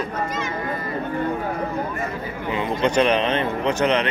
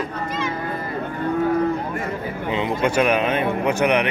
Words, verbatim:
Bueno, vamos a echar la gana, vamos a echar la